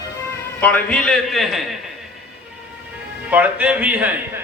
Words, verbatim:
पढ़ भी लेते हैं, पढ़ते भी हैं,